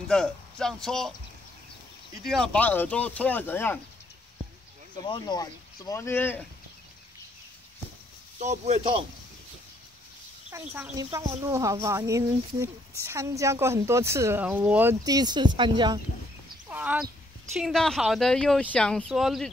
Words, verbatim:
的这样搓，一定要把耳朵搓到怎样？怎么暖，怎么捏，都不会痛。班长，你帮我录好不好？你参加过很多次了，我第一次参加。哇，听到好的又想说